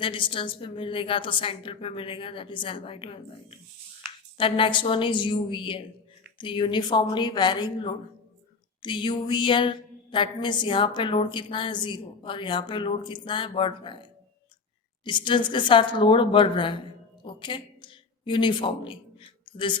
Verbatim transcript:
Distance पे मिलेगा तो सेंटर पे मिलेगा, that is L by two L by two. That next one is you V L, तो यूनिफॉर्मली वेरिंग लोड. तो you V L that means यहाँ पे लोड कितना है जीरो और यहाँ पे लोड कितना है बढ़ रहा है, डिस्टेंस के साथ लोड बढ़ रहा है. Okay, uniformly. दिस